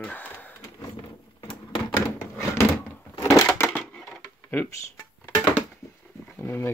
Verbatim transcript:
Oops. Let me make